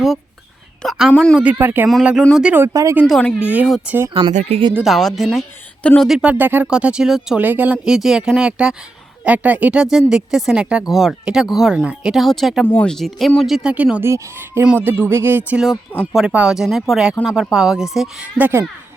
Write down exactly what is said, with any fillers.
হোক, তো আমার নদীর পাড় কেমন লাগলো, নদীর ওই পাড়ে কিন্তু অনেক বিয়ে হচ্ছে, আমাদেরকে কিন্তু দাওয়াত দেয় নাই, তো নদীর পাড় দেখার কথা ছিল, চলে গেলাম। এই যে এখানে একটা একটা এটা যেন দেখতেছেন একটা ঘর, এটা ঘর না, এটা হচ্ছে একটা মসজিদ। এই মসজিদ নাকি নদী এর মধ্যে ডুবে গিয়েছিল, পরে পাওয়া যায় না, পরে এখন আবার পাওয়া গেছে। দেখেন